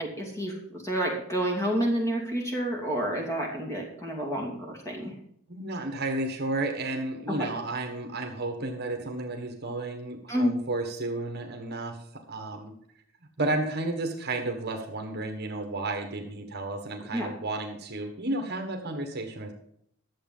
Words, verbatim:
Like, is he was there, like, going home in the near future, or is that gonna be, like, kind of a longer thing? Not entirely sure, and, you know, Okay. I'm I'm hoping that it's something that he's going home Mhm. for soon enough, um, but I'm kinda just kind of left wondering, you know, why didn't he tell us, and I'm kind Yeah. of wanting to, you know, have that conversation with